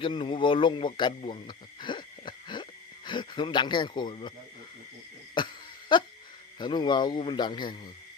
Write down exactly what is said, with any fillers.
จนหนูบ่ลงบ่กัดบ่วงมันดังแห้งโคตรถ้าหนูว่ากูมันดังแห้ง